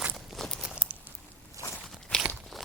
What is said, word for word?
(no speech)